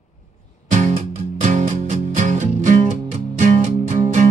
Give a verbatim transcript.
(no speech)